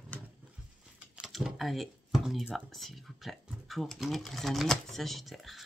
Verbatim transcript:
Allez, on y va, s'il vous plaît, pour mes années Sagittaires.